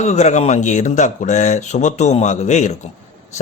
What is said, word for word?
ராகு கிரகம் அங்கே இருந்தால் கூட சுபத்துவமாகவே இருக்கும்.